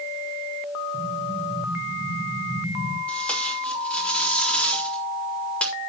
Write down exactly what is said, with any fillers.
(no speech)